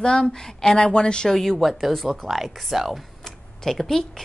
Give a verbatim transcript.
them, and I want to show you what those look like. So take a peek.